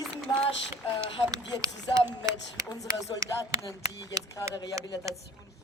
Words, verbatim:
Diesen Marsch äh, haben wir zusammen mit unseren Soldaten, die jetzt gerade Rehabilitation